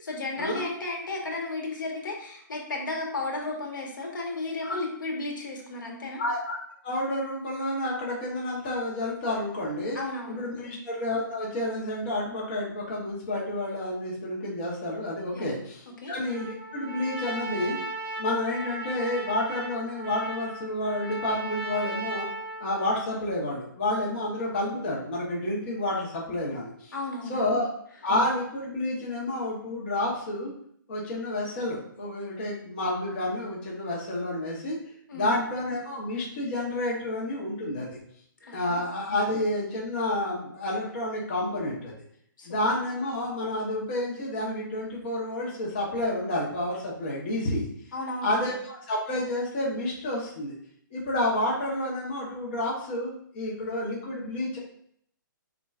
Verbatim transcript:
So జనరల్‌గా ఏంటి అంటే ఎక్కడైనా మీటింగ్స్ జరిగితే లైక్ పెద్దగా పౌడర్ రూపంలో ఏస్తారు. కానీ మీరేమో లిక్విడ్ బ్లీచ్ తీసుకున్నారు అంతేనా? ఆ! పౌడర్ రూపంలోనే అక్కడ కిందనంతా జలుపుతారనుకోండి. అవునవును. ఇప్పుడు మినిస్టర్‌లు ఎవరైనా వచ్చారనేసంటే అటుపక్క, ఇటుపక్క మున్సిపాలిటీ వాళ్ళు అన్ని స్ప్రింకిల్ చేస్తారు. అది ఓకే. యాహ్! ఓకే. కానీ లిక్విడ్ బ్లీచ్ అన్నది మనం ఏంటంటే వాటర్‌లోని వాటర్ వర్క్స్ వాళ్ళ డిపార్ట్‌మెంట్ వాళ్ళేమో ఆహ్, వాటర్ సప్లై వాళ్ళు. వాళ్ళేమో అందులో కలుపుతారు. మనకి డ్రింకింగ్ వాటర్ సప్లైలోని. సో, అవునవునవును. ఆ లిక్విడ్ బ్లీచ్‌నేమో ఓ రెండు డ్రాప్స్ ఓ చిన్న వెస్సెల్ ఒక టేక్ మగ్ గాని, ఒక చిన్న వెస్సెల్‌లోని వేసి హుహు. దాంట్లోనేమో మిస్ట్ జనరేటర్ అని ఉంటుందది. ఓకే. ఆహ్, అది చిన్న ఎలక్ట్రానిక్ కాంపోనెంట్ అది. సూపర్. దాన్నేమో మనం అది ఉపయోగించి దానికి ఇరవై నాలుగు వోల్ట్స్ సప్లై ఉండాలి. Power supply DC. అవునవునులెండి. అదేమో సప్లై చేస్తే మిస్ట్ ఒస్తుంది. ఇప్పుడు ఆ వాటర్‌లోనేమో రెండు డ్రాప్స్ ఈ ఇప్పుడు లిక్విడ్ బ్లీచ్